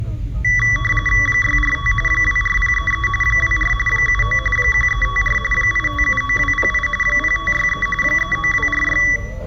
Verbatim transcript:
(no speech)